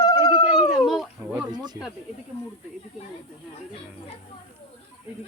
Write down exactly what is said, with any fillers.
এদিকে এদিকে মোড়টা এদিকে মুড়বে এদিকে মুড়বে হ্যাঁ এদিকে